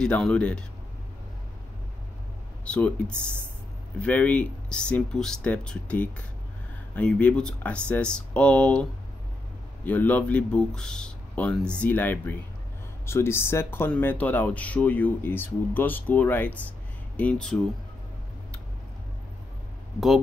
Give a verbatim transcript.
downloaded. So it's a very simple step to take, and you'll be able to access all your lovely books on Z Library. So the second method I would show you is we'll just go right into Google